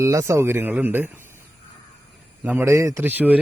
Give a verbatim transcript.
എല്ലാ സൗകര്യങ്ങളുണ്ട്. നമ്മുടെ തൃശ്ശൂർ